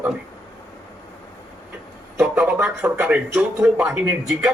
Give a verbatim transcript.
তত্ত্বাবধায়ক সরকারের যৌথ বাহিনীর জিজ্ঞাসা